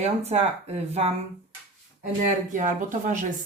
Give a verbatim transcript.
dająca Wam energia albo towarzystwo.